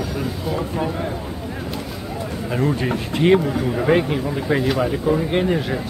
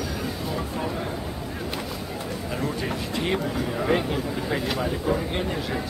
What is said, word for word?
En hoe dit hier moet doen, dat weet ik niet, want ik weet niet waar de koningin in zit.